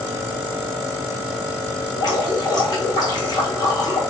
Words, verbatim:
(no speech)